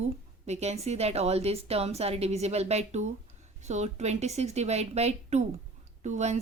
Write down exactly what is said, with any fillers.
We can see that all these terms are divisible by two. So twenty-six divided by two. two ones